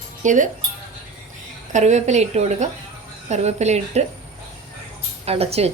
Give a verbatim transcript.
ഇത് കറിവേപ്പില ഇട്ട് കൊടുക്കുക. കറിവേപ്പില ഇട്ട് അടച്ച് വെച്ച്